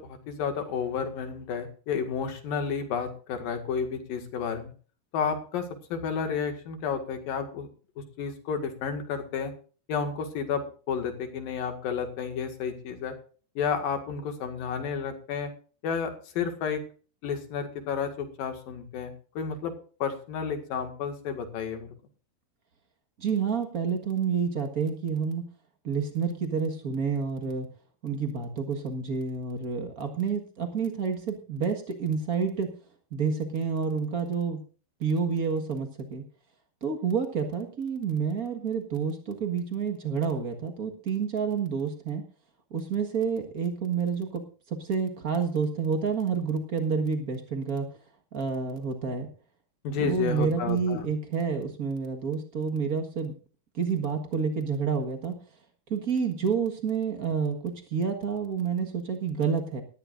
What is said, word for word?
बहुत ही ज़्यादा ओवरवेल्म्ड है या इमोशनली बात कर रहा है कोई भी चीज़ के बारे में, तो आपका सबसे पहला रिएक्शन क्या होता है कि आप उ उस चीज़ को डिफेंड करते हैं या उनको सीधा बोल देते हैं कि नहीं आप गलत हैं, ये सही चीज़ है? या आप उनको समझाने लगते हैं या सिर्फ़ एक लिसनर की तरह चुपचाप सुनते हैं? कोई मतलब पर्सनल एग्ज़ाम्पल से बताइए मेरे को। जी हाँ, पहले तो हम यही चाहते हैं कि हम लिसनर की तरह सुनें और उनकी बातों को समझें और अपने अपनी साइड से बेस्ट इनसाइट दे सकें और उनका जो पीओवी है वो समझ सकें। तो हुआ क्या था कि मैं और मेरे दोस्तों के बीच में झगड़ा हो गया था, तो तीन चार हम दोस्त हैं, उसमें से एक मेरा जो कब सबसे ख़ास दोस्त है, होता है ना हर ग्रुप के अंदर भी एक बेस्ट फ्रेंड का अ, होता है। जी, जी, तो मेरा होता है, भी होता है। एक है उसमें मेरा दोस्त, तो मेरा उससे किसी बात को लेके झगड़ा हो गया था क्योंकि जो उसने अ, कुछ किया था वो मैंने सोचा कि गलत है।